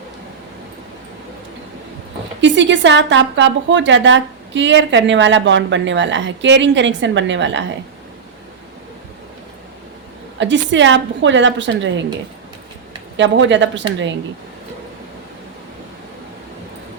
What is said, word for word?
किसी के साथ आपका बहुत ज़्यादा केयर करने वाला बॉन्ड बनने वाला है, केयरिंग कनेक्शन बनने वाला है, और जिससे आप बहुत ज़्यादा प्रसन्न रहेंगे या बहुत ज़्यादा प्रसन्न रहेंगी।